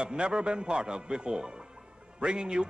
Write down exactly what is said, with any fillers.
have never been part of before, bringing you